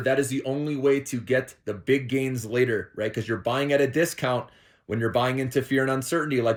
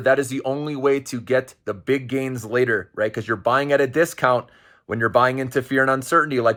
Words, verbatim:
That is the only way to get the big gains later, right? Because you're buying at a discount when you're buying into fear and uncertainty, like